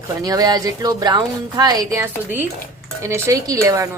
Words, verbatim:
હવે આ જેટલો બ્રાઉન થાય ત્યાં સુધી એને શેકી લેવાનો